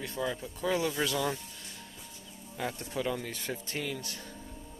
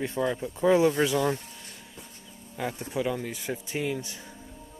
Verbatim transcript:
Before I put coilovers on, I have to put on these fifteens.